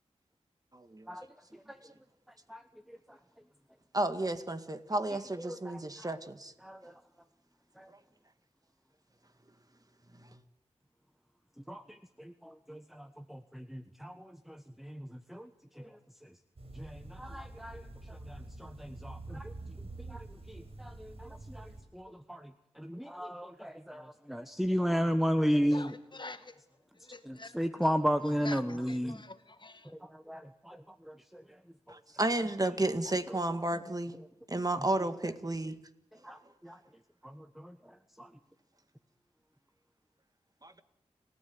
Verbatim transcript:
Oh, yeah, it's going to fit. Polyester just means it stretches. The DraftKings Week one Thursday Night Football preview. The Cowboys versus the Eagles in Philly to kick off the season. Jay, nothing like a shutdown to start things off. The big repeat. Let's not spoil the party and immediately oh, okay, so. Got CeeDee Lamb in one league, Saquon Barkley in another league. I ended up getting Saquon Barkley in my auto pick league.